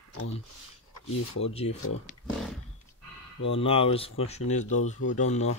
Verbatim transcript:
on E four G four. Well, now his question is, those who don't know